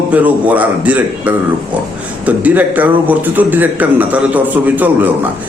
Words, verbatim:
এর উপর আর ডিরেক্টরের উপর। তো ডিরেক্টরের উপর তুই তো ডিরেক্টর না, তাহলে তোর ছবি চলবেও না।